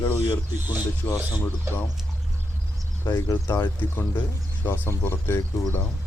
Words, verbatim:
കൈകൾ ഉയർത്തിക്കൊണ്ട് ശ്വാസം എടുക്കാം. കൈകൾ താഴ്ത്തിക്കൊണ്ട് ശ്വാസം പുറത്തേക്ക് വിടാം.